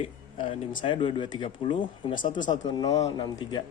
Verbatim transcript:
Link saya dua dua tiga nol, minus satu satu nol enam tiga.